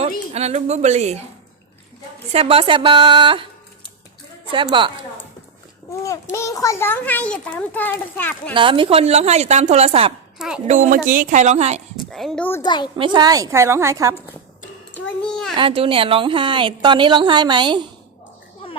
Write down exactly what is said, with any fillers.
อันนั้นลูกบลูเบอร์รี่แซ่บบ่แซ่บบ่แซ่บบ่มีคนร้องไห้อยู่ตามโทรศัพท์นะเหรอมีคนร้องไห้อยู่ตามโทรศัพท์ดูเมื่อกี้ใครร้องไห้ดูด้วยไม่ใช่ใครร้องไห้ครับจูเนียร์อ่าจูเนียร์ร้องไห้ตอนนี้ร้องไห้ไหม